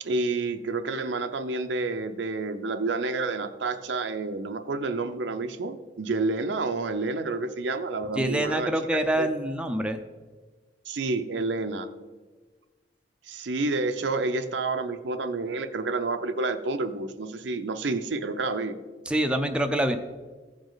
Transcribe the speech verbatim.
y creo que la hermana también de, de, de la Viuda Negra de Natasha, eh, no me acuerdo el nombre ahora mismo, Yelena o Elena creo que se llama. La, Yelena la creo que era el nombre. Sí, Elena. Sí, de hecho, ella está ahora mismo también, creo que la nueva película de Thunderbolts, no sé si, no, sí, sí, creo que la vi. Sí, yo también creo que la vi.